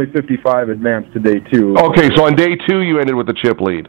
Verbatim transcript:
fifty-five advanced to day two. Okay, so on day two you ended with the chip lead.